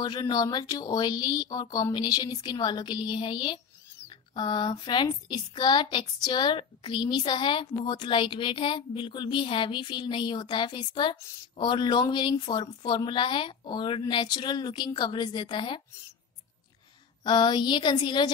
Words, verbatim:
और normal to oily और combination skin वालों के लिए है ये। फ्रेंड्स uh, इसका टेक्सचर क्रीमी सा है, बहुत लाइट वेट है, बिल्कुल भी हैवी फील नहीं होता है फेस पर, और लॉन्ग वेयरिंग फॉर्मूला है और नेचुरल लुकिंग कवरेज देता है। uh, ये कंसीलर